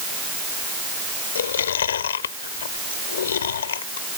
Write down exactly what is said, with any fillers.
(no speech)